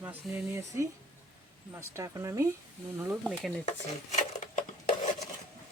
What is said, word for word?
মাছ নিয়ে নিয়েছি, মাছটা এখন আমি নুন হলুদ মেখে নিচ্ছি।